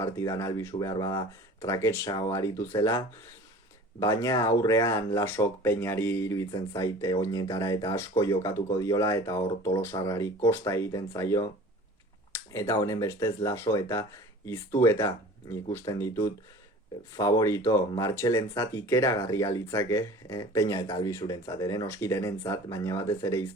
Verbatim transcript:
partidan Albizu behar bada traketsago aritu zela, baina aurrean Lasok Peñari iruditzen zaite oinetara eta asko jokatuko diola eta hor Tolosarrari kosta egiten zaio, eta honen bestez Laso eta Iztu eta ikusten ditut favorito Martxelentzat ikeragarria litzake, eh? Peña eta Albizurentzat ere, noskirenentzat, baina batez ere